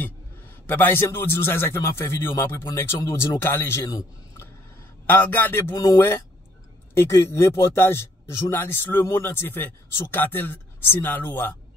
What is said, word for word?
Papa ici me dit nous ça ça fait m'a fait vidéo m'a pour next me dit nous caler chez nous. A regarder pour nous et que reportage journaliste Le Monde entier fait sous cartel Sinaloa.